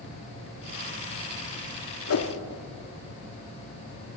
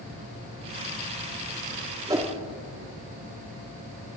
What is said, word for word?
(no speech)